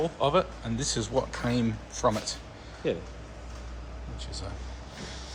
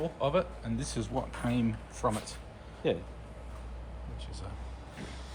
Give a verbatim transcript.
of it, and this is what came from it. Yeah. Which is a